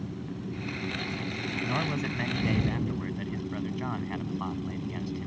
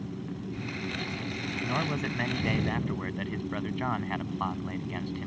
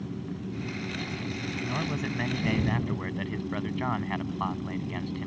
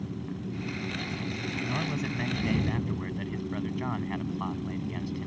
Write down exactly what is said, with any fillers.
Nor was it many days afterward that his brother John had a plot laid against him.